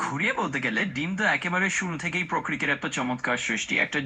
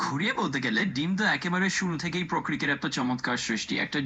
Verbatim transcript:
ঘুরিয়ে বলতে গেলে ডিম তো একেবারে শুরু থেকেই প্রকৃতির একটা চমৎকার সৃষ্টি, একটা